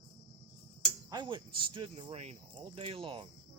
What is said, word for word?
I went and stood in the rain all day long.